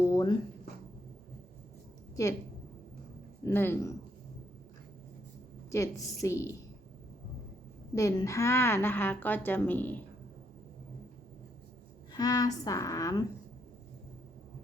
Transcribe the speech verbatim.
ศูนย์เจ็ดหนึ่งเจ็ดสี่เด่นห้านะคะก็จะมีห้าสาม